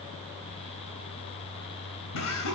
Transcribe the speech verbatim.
(no speech)